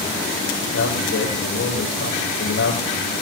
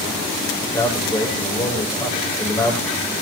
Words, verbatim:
Now the great and warmly summer in the mountains.